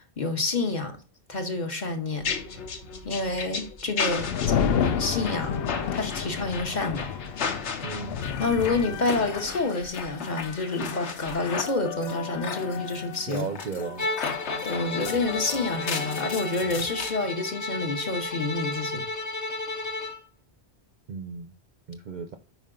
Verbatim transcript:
有信仰它就有善念，因为这个信仰它是提倡一个善的。然后如果你拜到一个错误的信仰上，你就是搞搞到一个错误的宗教上，那这个东西就是邪恶。对，我觉得跟人的信仰是有关的，而且我觉得人是需要一个精神领袖去引领自己的。嗯，你说的对。